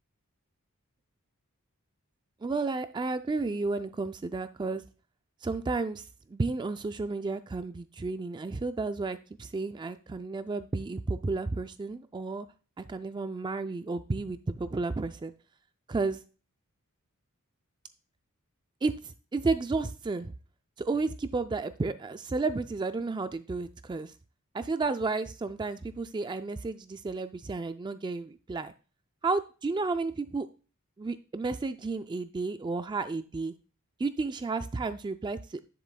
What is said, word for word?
Well, I, I agree with you when it comes to that because sometimes being on social media can be draining. I feel that's why I keep saying I can never be a popular person or I can never marry or be with the popular person because it's it's exhausting to always keep up that appear- uh, celebrities. I don't know how they do it because I feel that's why sometimes people say I messaged this celebrity and I did not get a reply. How do you know how many people re- message him a day or her a day? Do you think she has time to reply to